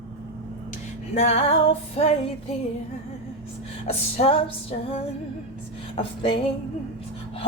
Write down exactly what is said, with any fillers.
Now faith is a substance of things